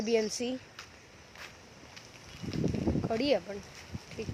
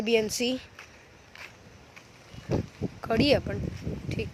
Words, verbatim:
बी M C खड़ी है अपन ठीक।